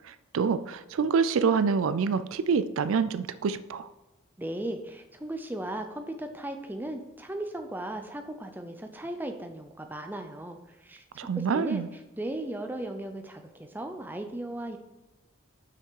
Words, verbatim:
또 손글씨로 하는 워밍업 팁이 있다면 좀 듣고 싶어. 네, 손글씨와 컴퓨터 타이핑은 창의성과 사고 과정에서 차이가 있다는 연구가 많아요. 정말? 손글씨는 뇌의 여러 영역을 자극해서 아이디어와